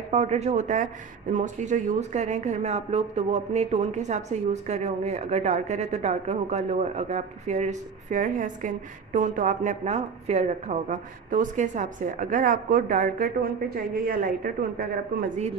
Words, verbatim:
Powder जो होता है मोस्टली जो यूज़ कर रहे हैं घर में आप लोग, तो वो अपने टोन के हिसाब से यूज़ कर रहे होंगे। अगर डार्कर है तो डार्कर होगा, लोअर अगर आपकी फेयर फेयर है स्किन टोन तो आपने अपना फेयर रखा होगा, तो उसके हिसाब से। अगर आपको डार्कर टोन पे चाहिए या लाइटर टोन पे अगर आपको मज़ीद